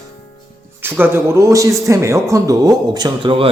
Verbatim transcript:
추가적으로 시스템 에어컨도 옵션으로 들어가요.